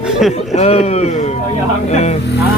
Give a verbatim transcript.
เออเออ